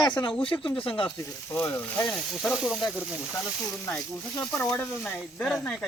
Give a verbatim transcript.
असं ना ऊस एक तुमच्या संघ असते. होय होय, उसाला सोडून काय करत नाही. उसाला सोडून नाही, उसाशिवाय परवडतच नाही, दरच नाही.